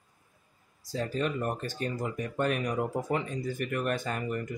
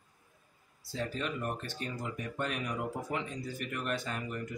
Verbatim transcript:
Set your lock screen wallpaper in your Oppo phone. In this video guys, I am going to